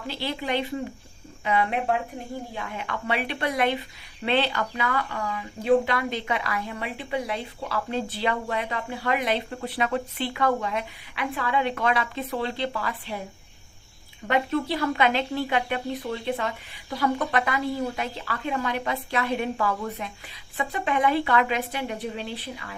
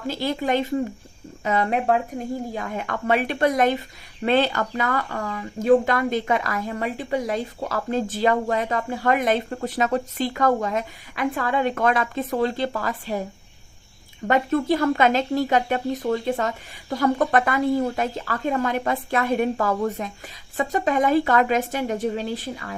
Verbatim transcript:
आपने एक लाइफ में बर्थ नहीं लिया है, आप मल्टीपल लाइफ में अपना योगदान देकर आए हैं, मल्टीपल लाइफ को आपने जिया हुआ है, तो आपने हर लाइफ में कुछ ना कुछ सीखा हुआ है एंड सारा रिकॉर्ड आपकी सोल के पास है। बट क्योंकि हम कनेक्ट नहीं करते अपनी सोल के साथ, तो हमको पता नहीं होता है कि आखिर हमारे पास क्या हिडन पावर्स हैं। सबसे पहला ही कार्ड रेस्ट एंड रेजुवेनेशन आया।